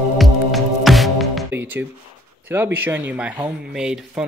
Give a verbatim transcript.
YouTube. Today I'll be showing you my homemade phone